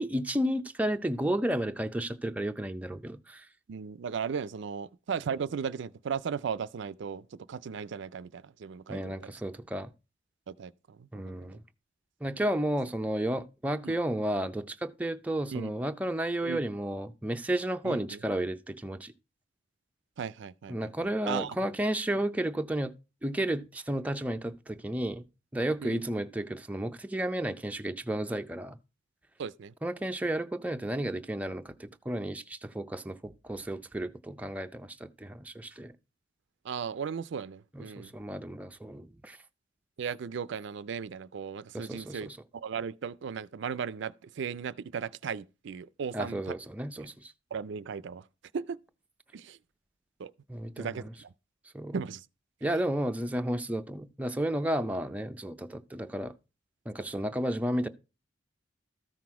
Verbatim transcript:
いち、に聞かれてごぐらいまで回答しちゃってるからよくないんだろうけど。うん、だからあれだよね、その、ただ回答するだけじゃなくて、プラスアルファを出さないと、ちょっと価値ないんじゃないかみたいな、自分の回答。なんかそうとか。タイプかな。うん。今日もそのワークよんはどっちかっていうと、そのワークの内容よりもメッセージの方に力を入れてて気持ちいい。はいはいはい。なこれは、この研修を受けることによって、受ける人の立場に立ったときに、だよくいつも言ってるけど、その目的が見えない研修が一番うざいから、そうですね。この研修をやることによって何ができるようになるのかっていうところに意識したフォーカスの構成を作ることを考えてましたっていう話をして。ああ、俺もそうやね。そうそうそう、うん、まあでもだそう。契約業界なのでみたいな、こう、なんか数字に強い人がある人をなんか丸々になって、精鋭になっていただきたいっていう王様の。あ、そうそうそうね。そうそうそう。これは目に書いたわ。そう。ふざけんな。そう。いや、でももう全然本質だと思う。だからそういうのが、まあね、そうたたって、だから、なんかちょっと半ば自慢みたいな。